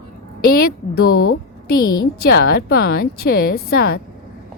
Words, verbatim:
एक दो तीन चार पाँच छः सात।